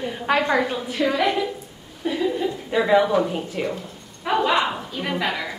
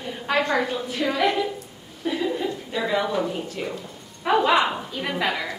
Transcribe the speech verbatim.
I'm partial to it. They're available in pink too. Oh wow, even better.